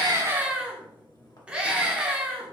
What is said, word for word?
(no speech)